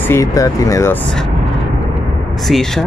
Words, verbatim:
Cita tiene dos sillas